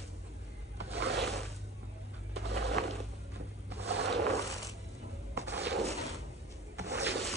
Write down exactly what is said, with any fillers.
(no speech)